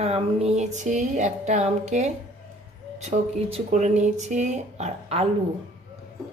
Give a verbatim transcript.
আম নিয়েছি, একটা আমকে ছোকিচু করে নিয়েছি, আর আলু